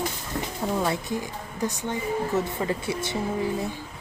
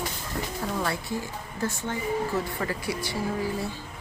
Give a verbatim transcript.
I don't like it. That's like good for the kitchen, really.